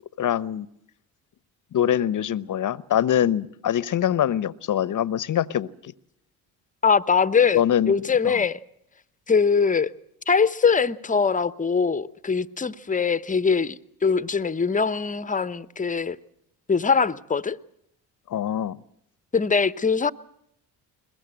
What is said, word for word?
노래는 요즘 뭐야? 나는 아직 생각나는 게 없어가지고 한번 생각해 볼게. 아, 나는 너는, 어, 요즘에 그 찰스 엔터라고 그 유튜브에 되게 요즘에 유명한 그, 그 사람이 있거든? 어, 근데 그